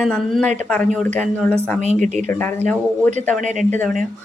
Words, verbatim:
നന്നായിട്ട് പറഞ്ഞു കൊടുക്കാനുള്ള സമയം കിട്ടിയിട്ടുണ്ടായിരുന്നില്ല. ഒരു തവണയോ രണ്ട് തവണയോ